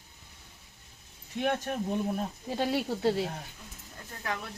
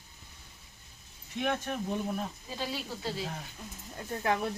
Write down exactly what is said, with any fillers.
ঠিক আছে বলবো না, এটা লিখ করতে দে, এটা কাগজ